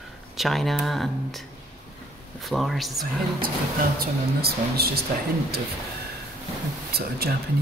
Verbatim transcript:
china and the flowers as well. A hint of a pattern on this one. It's just a hint of sort of Japanese.